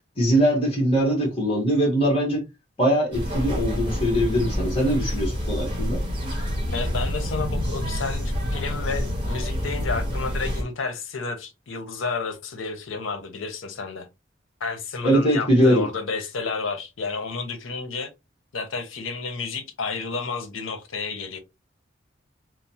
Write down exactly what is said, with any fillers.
Dizilerde, filmlerde de kullanılıyor ve bunlar bence bayağı etkili olduğunu söyleyebilirim sana. Sen ne düşünüyorsun bu konu hakkında? Evet, ben de sana bu sen film ve müzik deyince aklıma direkt Interstellar Yıldızlar Arası diye bir film vardı, bilirsin sen de. Hans Evet Zimmer'ın evet yaptığı biliyorum. orada besteler var. Yani onu düşününce zaten filmle müzik ayrılamaz bir noktaya geliyor.